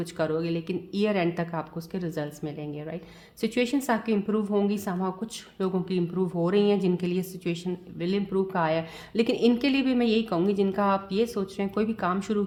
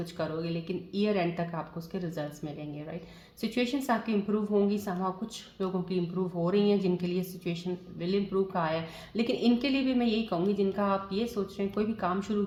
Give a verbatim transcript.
कुछ करोगे, लेकिन ईयर एंड तक आपको उसके रिजल्ट्स मिलेंगे, राइट। सिचुएशंस आपकी इंप्रूव होंगी, समहाउ कुछ लोगों की इंप्रूव हो रही हैं जिनके लिए सिचुएशन विल इंप्रूव का आया, लेकिन इनके लिए भी मैं यही कहूँगी जिनका आप ये सोच रहे हैं कोई भी काम शुरू